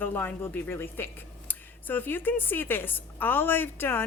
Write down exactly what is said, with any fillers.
the line will be really thick. So if you can see this, all I've done